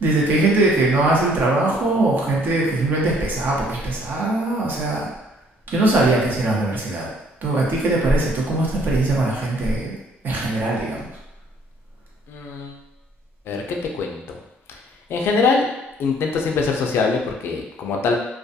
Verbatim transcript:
Desde que hay gente que no hace el trabajo o gente que simplemente es pesada porque es pesada, o sea, yo no sabía que hacía la universidad. ¿Tú, a ti qué te parece? ¿Tú cómo es tu experiencia con la gente en general, digamos? Mm, a ver, ¿qué te cuento? En general, intento siempre ser sociable porque como tal